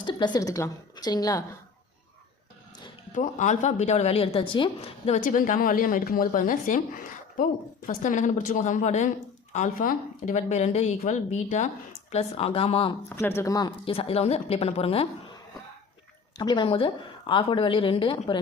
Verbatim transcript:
First plus எடுத்துக்கலாம் சரிங்களா. இப்போது ஆல்ஃபா பீட்டாவோட வேல்யூ எடுத்தாச்சு. இதை வச்சு இப்போ காமா வேல்யூ நம்ம எடுக்கும் போது பாருங்கள் சேம். இப்போது ஃபஸ்ட்டு நம்ம என்ன கண்டுபிடிச்சிருக்கோம் சமன்பாடு ஆல்ஃபா டிவைட் பை ரெண்டு ஈக்குவல் பீட்டா ப்ளஸ் காமா அப்படின்னு எடுத்துருக்கோமா. இதில் வந்து அப்ளை பண்ண போகிறோங்க. அப்ளை பண்ணும்போது ஆல்ஃபாவோட வேல்யூ ரெண்டு இப்போ